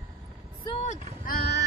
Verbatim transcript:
So, uh,